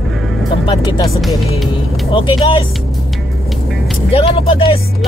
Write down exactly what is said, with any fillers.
tempat kita sendiri. Oke guys, jangan lupa guys